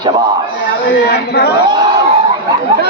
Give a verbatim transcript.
शाबाश।